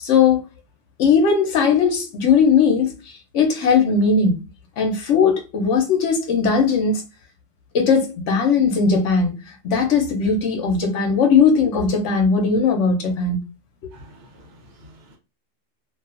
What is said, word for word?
So even silence during meals, it held meaning. And food wasn't just indulgence, it is balance in Japan. That is the beauty of Japan. What do you think of Japan? What do you know about Japan?